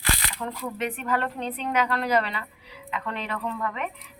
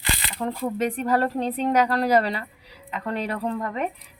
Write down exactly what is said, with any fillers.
এখন খুব বেশি ভালো ফিনিশিং দেখানো যাবে না, এখন এইরকমভাবে